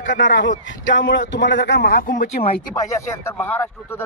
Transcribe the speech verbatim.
करणार आहोत. त्यामुळे तुम्हाला जर का महाकुंभची माहिती पाहिजे असेल तर महाराष्ट्र